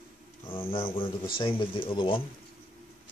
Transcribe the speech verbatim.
And now I'm going to do the same with the other one.